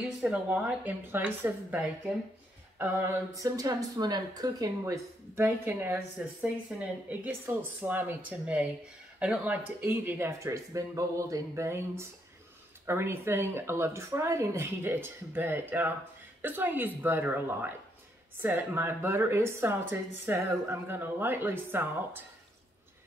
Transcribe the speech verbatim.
use it a lot in place of bacon. Uh, sometimes when I'm cooking with bacon as a seasoning, it gets a little slimy to me. I don't like to eat it after it's been boiled in beans or anything. I love to fry it and eat it, but uh, that's why I use butter a lot. So my butter is salted, so I'm gonna lightly salt